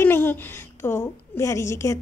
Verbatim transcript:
नहीं। तो बिहारी जी कहते